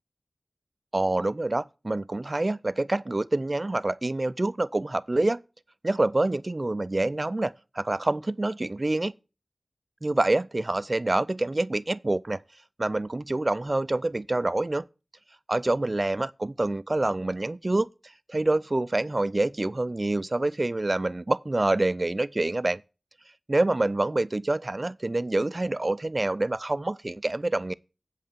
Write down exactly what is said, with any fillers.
Ồ, đúng rồi đó. Mình cũng thấy á, là cái cách gửi tin nhắn hoặc là email trước nó cũng hợp lý á, nhất là với những cái người mà dễ nóng nè, hoặc là không thích nói chuyện riêng ấy. Như vậy á, thì họ sẽ đỡ cái cảm giác bị ép buộc nè, mà mình cũng chủ động hơn trong cái việc trao đổi nữa. Ở chỗ mình làm á, cũng từng có lần mình nhắn trước, thấy đối phương phản hồi dễ chịu hơn nhiều so với khi là mình bất ngờ đề nghị nói chuyện á bạn. Nếu mà mình vẫn bị từ chối thẳng á, thì nên giữ thái độ thế nào để mà không mất thiện cảm với đồng nghiệp?